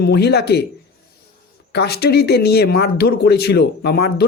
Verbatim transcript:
মহিলাকে কাস্টাডিতে নিয়ে মারধর করেছিল বা মারধর